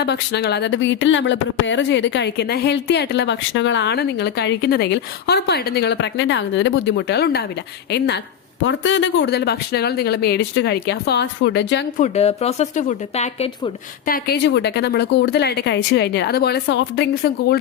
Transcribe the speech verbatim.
ഭക്ഷണങ്ങൾ, അതായത് വീട്ടിൽ നമ്മൾ പ്രിപ്പയർ ചെയ്ത് കഴിക്കുന്ന ഹെൽത്തി ആയിട്ടുള്ള ഭക്ഷണങ്ങളാണ് നിങ്ങൾ കഴിക്കുന്നതെങ്കിൽ ഉറപ്പായിട്ടും നിങ്ങൾ പ്രഗ്നന്റ് ആകുന്നതിന് ബുദ്ധിമുട്ടുകൾ ഉണ്ടാവില്ല. എന്നാൽ പുറത്ത് നിന്ന് കൂടുതൽ ഭക്ഷണങ്ങൾ നിങ്ങൾ മേടിച്ചിട്ട് കഴിക്കുക, fast food, junk food, processed food, package food package ഫുഡൊക്കെ നമ്മൾ കൂടുതലായിട്ട് കഴിച്ചു കഴിഞ്ഞാൽ, അതുപോലെ സോഫ്റ്റ് ഡ്രിങ്ക്സും കൂൾ